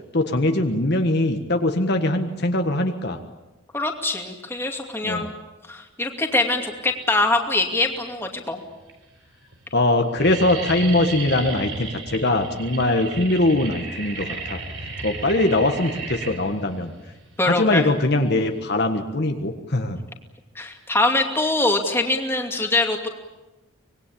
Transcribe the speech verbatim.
또 정해진 운명이 있다고 생각이 한, 생각을 하니까. 그렇지. 그래서 그냥 어, 이렇게 되면 좋겠다 하고 얘기해 보는 거지 뭐. 어, 그래서 타임머신이라는 아이템 자체가 정말 흥미로운 아이템인 것 같아. 어, 빨리 나왔으면 좋겠어, 나온다면. 하지만 그러게. 이건 그냥 내 바람일 뿐이고. 다음에 또 재밌는 주제로 또